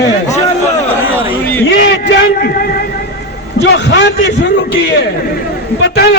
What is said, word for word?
ये जंग जो खाती शुरू की है बताना